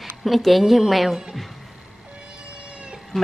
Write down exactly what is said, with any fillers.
Nói chuyện với mèo.